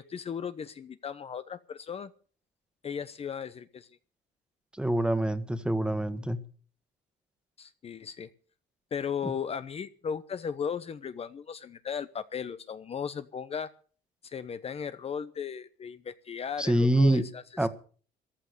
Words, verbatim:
estoy seguro que si invitamos a otras personas, ellas sí van a decir que sí. Seguramente, seguramente. Sí, sí. Pero a mí me gusta ese juego siempre y cuando uno se meta en el papel, o sea, uno se ponga, se meta en el rol de, de investigar, el otro de Sí, ese a- asesino.